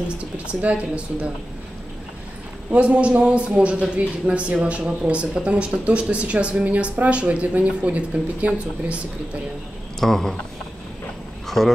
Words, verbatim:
председателя суда. Возможно, он сможет ответить на все ваши вопросы, потому что то, что сейчас вы меня спрашиваете, это не входит в компетенцию пресс-секретаря. Ага. Хорошо.